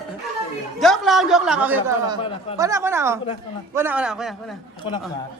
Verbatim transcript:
Joke lang, joke lang. Okay, ko na. Ko na, ko na. Ko na, ko na, ko na, ko na. Ako na.